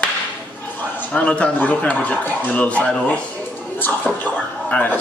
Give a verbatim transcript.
I don't know time to be looking at with your, your little side holes. Alright.